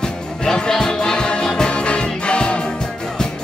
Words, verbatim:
(no speech)